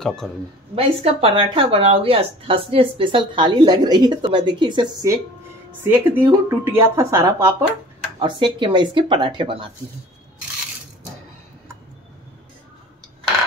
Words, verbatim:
क्या करूँ मैं? इसका पराठा बनाऊंगी। हंसने स्पेशल थाली लग रही है तो मैं देखिए इसे सेक सेक दी हूँ। टूट गया था सारा पापड़ और सेक के मैं इसके पराठे बनाती हूँ।